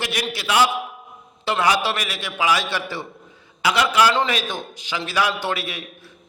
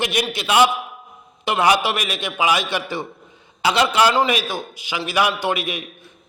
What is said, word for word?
कि जिन किताब तुम हाथों में लेके पढ़ाई करते हो, अगर कानून है तो संविधान तोड़ी गई,